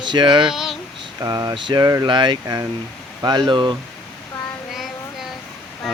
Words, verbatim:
Share, uh, share, like, and follow.